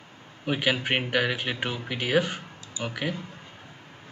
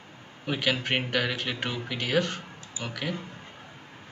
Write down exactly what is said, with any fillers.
we can print directly to P D F. Okay,